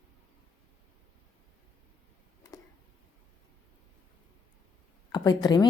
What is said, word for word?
അപ്പോൾ ഇത്രയും